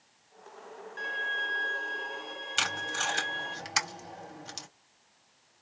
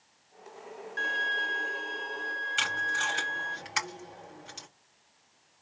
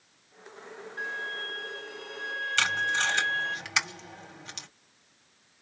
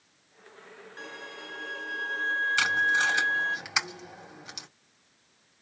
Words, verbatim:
(no speech)